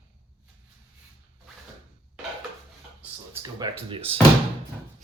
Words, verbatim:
So let's go back to this.